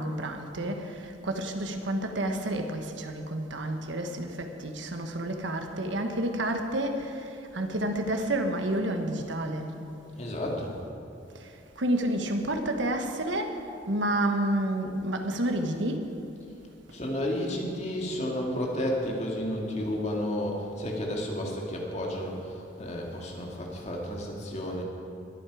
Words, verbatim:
ingombrante, quattrocentocinquanta tessere e poi si c'erano i contanti. Adesso in effetti ci sono solo le carte, e anche le carte, anche tante tessere ormai io le ho in digitale. Esatto. Quindi tu dici un portatessere, ma, ma sono rigidi? Sono rigidi, sono protetti così non ti rubano, sai che adesso basta che appoggiano, eh, possono farti fare transazioni.